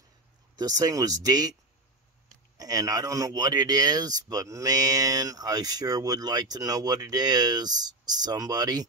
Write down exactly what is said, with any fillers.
This thing was deep, and I don't know what it is, but man, I sure would like to know what it is. Somebody,